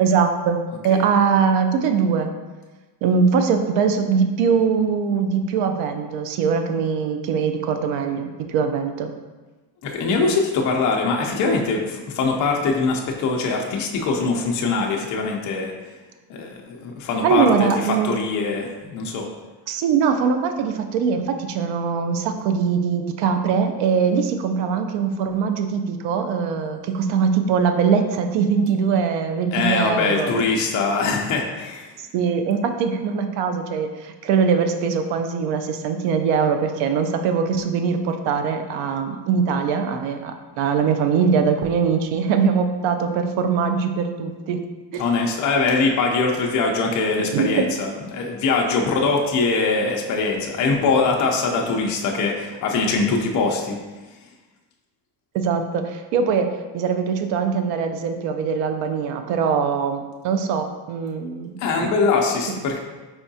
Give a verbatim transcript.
Esatto, e a tutte e due. Mm, Forse penso di più, di più a vento, sì, ora che mi, che mi ricordo meglio, di più a vento. Ok, ne avevo sentito parlare, ma effettivamente f- fanno parte di un aspetto, cioè, artistico o sono funzionali? Effettivamente eh, fanno parte di Allora, eh, fattorie, non so. sì, no, fanno parte di fattorie, infatti c'erano un sacco di, di- di capre e lì si comprava anche un formaggio tipico eh, che costava tipo la bellezza di ventidue, Eh, ventidue vabbè, il euro. turista. Sì, e infatti non a caso, cioè, credo di aver speso quasi una sessantina di euro perché non sapevo che souvenir portare a- in Italia, a- a- alla mia famiglia, ad alcuni amici, e abbiamo optato per formaggi per tutti. Onesto, eh beh, lì paghi oltre il viaggio anche l'esperienza. Eh, viaggio, prodotti e esperienza. È un po' la tassa da turista che alla fine c'è in tutti i posti. Esatto. Io poi mi sarebbe piaciuto anche andare ad esempio a vedere l'Albania, però non so. mm, È un bel assist,